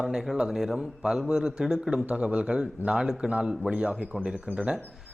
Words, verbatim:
விசாரணைகள் அதே நேரம் பல்வேறு திடுக்கிடும் தகவல்கள் நாளுக்கு நாள் வெளியாகிக் கொண்டிருக்கின்றன.